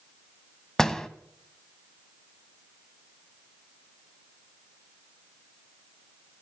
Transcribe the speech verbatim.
(no speech)